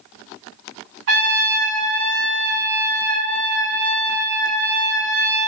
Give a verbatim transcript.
(no speech)